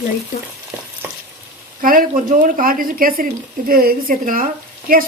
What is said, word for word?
லைட்டாக கலர் கொஞ்சோண்டு கால் டீஸ்பூன் கேசரி இது இது சேர்த்துக்கலாம். கேசரி